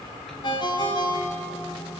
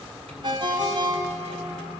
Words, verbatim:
(no speech)